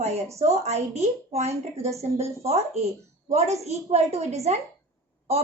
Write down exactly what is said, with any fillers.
square. So I D point to the symbol for A. What is equal to? It is an